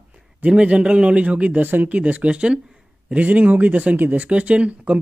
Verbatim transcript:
जिनमें general knowledge होगी दस अंक की दस क्वेश्चन, रीजनिंग होगी दस अंक की दस क्वेश्चन,